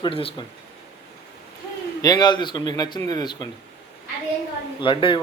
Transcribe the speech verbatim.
Sweet తీసుకోండి. ఏం కావాలి తీసుకోండి, మీకు నచ్చింది తీసుకోండి. లడ్డు